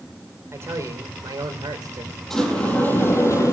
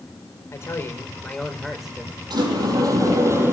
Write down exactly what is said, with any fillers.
I tell you, my own heart shook.